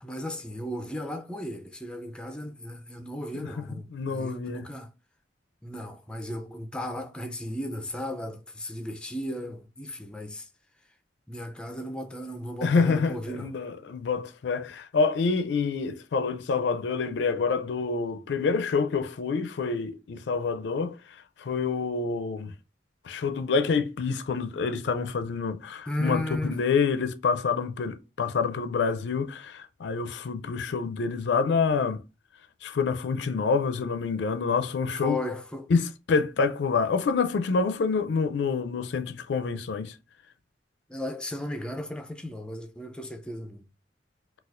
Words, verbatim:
Mas assim, eu ouvia lá com ele. Chegava em casa, eu não ouvia, não. Não- Não, Eu minha. nunca. Não, mas eu quando tava lá, a gente ia, dançava, se divertia, enfim, mas minha casa eu não botava, não, não botava ele pra ouvir, não. Não, boto fé. Ó, e, e você falou de Salvador, eu lembrei agora do primeiro show que eu fui, foi em Salvador, foi o show do Black Eyed Peas, quando eles estavam fazendo uma Hum, turnê, eles passaram, pe- passaram pelo Brasil, aí eu fui pro show deles lá na, acho que foi na Fonte Nova, se eu não me engano, nossa, foi um show foi, foi. espetacular. Ou foi na Fonte Nova ou foi no, no, no no centro de convenções? Ela, se eu não me engano, foi na Fonte Nova, mas eu não tenho certeza, não.